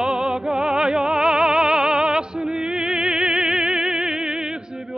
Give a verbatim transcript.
Ясных